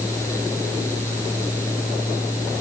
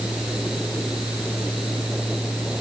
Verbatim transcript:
(no speech)